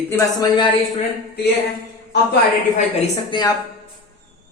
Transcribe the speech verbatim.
इतनी बात समझ में आ रही है स्टूडेंट? क्लियर है? अब तो आइडेंटिफाई कर ही सकते हैं आप।